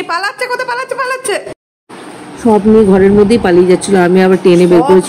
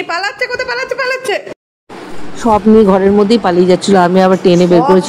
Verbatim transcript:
পালাচ্ছে কোথায় পালাচ্ছে পালাচ্ছে সব নিয়ে ঘরের মধ্যেই পালিয়ে যাচ্ছিল। আমি আবার টেনে বের করেছি